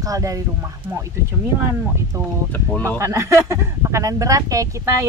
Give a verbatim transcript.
bekal dari rumah, mau itu cemilan, mau itu makanan makanan berat kayak kita